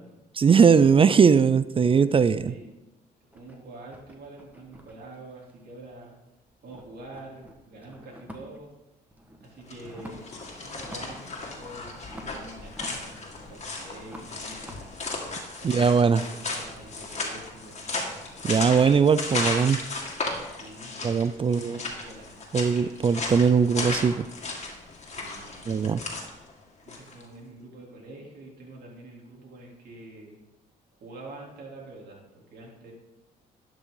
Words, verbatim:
Sí, me imagino, sí, está bien. Uno jugaba harto igual en, en mi parado, así que ahora podemos jugar, ganamos casi todo, así que bacán, estoy, estoy feliz ahí, eh, contento. Ya, bueno. Así que eso, pues. Ya, bueno, igual, pues, bacán, Sí, bacán por, por, por tener un grupo así, pues. sí. Ya, Ese es como de mi grupo de colegio y tengo también el grupo con el que jugaba antes a la pelota, porque antes